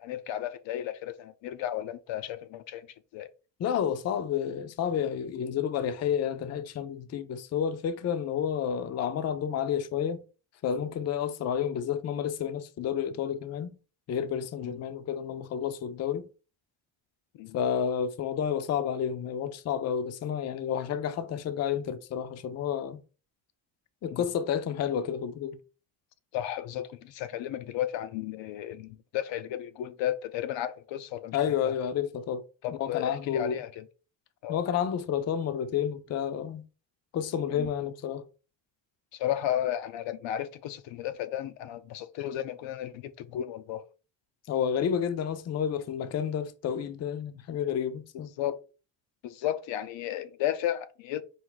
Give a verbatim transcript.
هنرجع بقى في الدقايق الاخيره زي ما بنرجع، ولا انت شايف الماتش هيمشي ازاي؟ لا هو صعب صعب ينزلوا بأريحية، ده نهاية شامبيونز ليج. بس هو الفكرة إن هو الأعمار عندهم عالية شوية، فممكن ده يأثر عليهم، بالذات إن هم لسه بينافسوا في الدوري الإيطالي كمان، غير باريس سان جيرمان وكده إن هم خلصوا الدوري. مم. فالموضوع هيبقى صعب عليهم، هيبقى ماتش صعب أوي. بس أنا يعني لو هشجع حتى هشجع إنتر بصراحة، عشان هو مم. القصة بتاعتهم حلوة كده في البطولة. صح، بالظبط كنت لسه هكلمك دلوقتي عن آه، المدافع اللي جاب الجول ده. انت تقريبا عارف القصه ولا مش أيوه أيوه عارفها؟ عارفها طبعا. إن طب هو كان آه، احكي لي عنده عليها كده. إن هو اه كان عنده سرطان مرتين وبتاع، قصة ملهمة مم. يعني بصراحة. بصراحه انا لما عرفت قصه المدافع ده انا اتبسطت له زي ما يكون انا اللي جبت الجول والله. هو غريبة جدا أصلا إن هو يبقى في المكان ده في التوقيت ده، يعني حاجة غريبة بصراحة. بالظبط بالظبط، يعني مدافع يط-